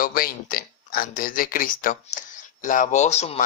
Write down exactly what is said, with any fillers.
veinte antes de Cristo, la voz humana